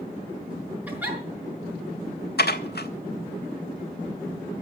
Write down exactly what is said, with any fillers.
(no speech)